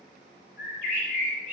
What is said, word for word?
(no speech)